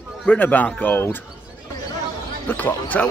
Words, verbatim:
written about gold, the clock tower.